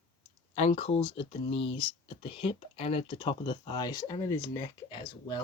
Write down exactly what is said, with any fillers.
ankles, at the knees, at the hip, and at the top of the thighs, and at his neck as well.